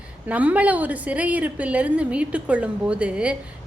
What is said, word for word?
நம்மளை ஒரு சிறையிருப்பிலிருந்து மீட்டு கொள்ளும் போது